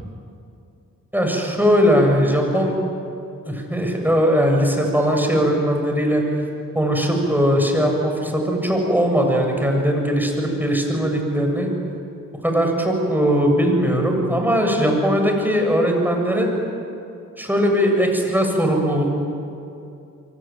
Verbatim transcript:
Ya şöyle hani Japon o yani lise falan şey öğretmenleriyle konuşup e, şey yapma fırsatım çok olmadı yani kendilerini geliştirip geliştirmediklerini o kadar çok e, bilmiyorum ama Japonya'daki öğretmenlerin şöyle bir ekstra sorumluluk